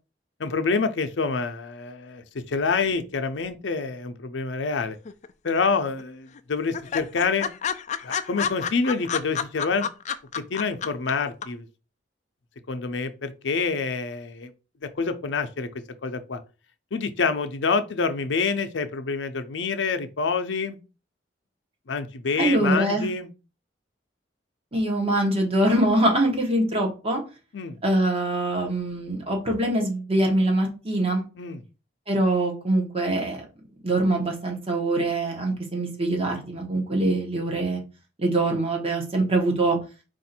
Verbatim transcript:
È un problema che insomma, ehm, se ce l'hai chiaramente è un problema reale, però, ehm, dovresti cercare ma come consiglio dico dovresti cercare un pochettino a informarti, secondo me, perché da cosa può nascere questa cosa qua. Tu diciamo di notte dormi bene, c'hai problemi a dormire, riposi? Mangi be Allora mangi? io mangio e dormo anche fin troppo. Mh. Uhm, ho problemi a svegliarmi la mattina, Mh. però comunque, mhmm, dormo abbastanza ore, anche se mi sveglio tardi, ma comunque le le ore le dormo. Vabbè, ho sempre avuto